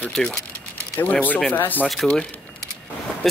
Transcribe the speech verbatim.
or two. It went, it would so have been fast. Much cooler.